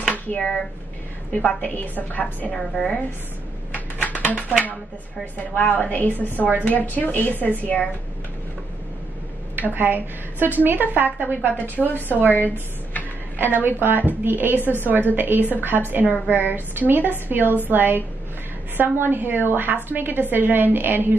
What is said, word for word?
see here, we've got the Ace of Cups in reverse. What's going on with this person? Wow, and the Ace of Swords. We have two aces here. Okay, so to me, the fact that we've got the Two of Swords and then we've got the Ace of Swords with the Ace of Cups in reverse, to me this feels like someone who has to make a decision and who's